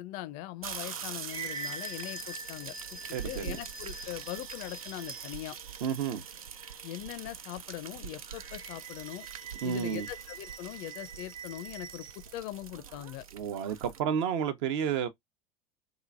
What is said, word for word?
இருந்தாங்க. அம்மா வயசானவங்கங்கிறதுனால என்னைய கூப்பிட்டாங்க. சரி, கூப்பிட்டுட்டு சரி. எனக்கு ஒரு க வகுப்பு நடத்துனாங்க தனியா. ம்ஹ்ம். என்னென்ன சாப்பிடணும்? எப்பப்ப சாப்பிடணும்? இதுல ம். எத தவிர்க்கணும்? எத சேர்க்கணும்னு எனக்கு ஒரு புத்தகமும் குடுத்தாங்க. ஓ! அதுக்கப்புறம் தான் உங்கள பெரிய